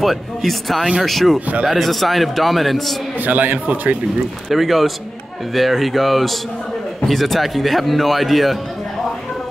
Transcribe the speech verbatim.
foot. He's tying her shoe. Shall that I is a sign of dominance. Shall I infiltrate the group? There he goes. There he goes. He's attacking. They have no idea.